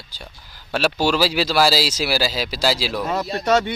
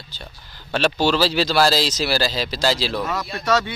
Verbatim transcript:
अच्छा, मतलब पूर्वज भी तुम्हारे इसी में रहे, पिताजी लोग? हाँ, पिता भी